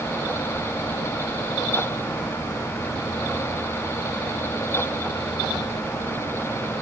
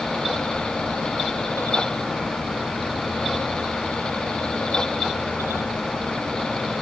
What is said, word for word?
(no speech)